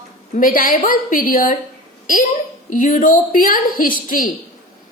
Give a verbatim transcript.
medieval period in European history.